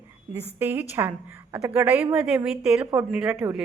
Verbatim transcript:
दिसतेही छान. आता कढईमध्ये मी तेल फोडणीला ठेवले.